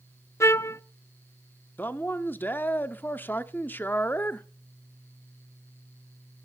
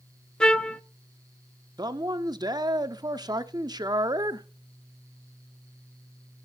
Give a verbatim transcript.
Someone's dead for certain sure.